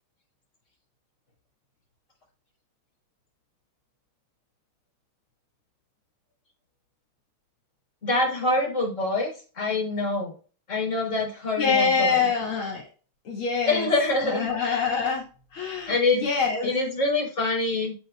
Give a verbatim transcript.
That horrible voice, I know. I know that horrible voice. Yeah. Yes. And it Yes. it is really funny.